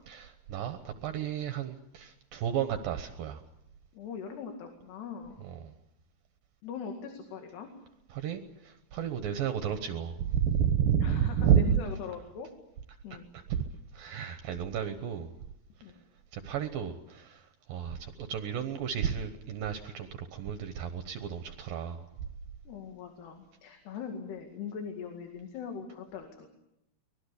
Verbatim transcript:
나? 나 파리 한 두어 번 갔다 왔을 거야. 오, 여러 번 갔다 왔구나. 어, 너는 어땠어, 파리가? 파리? 파리 뭐 냄새나고 더럽지 뭐. 냄새나고 더러웠고? 응. 아니, 농담이고. 응. 진짜 파리도, 와, 저- 어쩜 이런 곳이 있을, 있나 싶을 정도로 건물들이 다 멋지고 너무 좋더라. 어, 맞아. 나는 근데 은근히 네가 왜 냄새나고 더럽다 그랬잖아.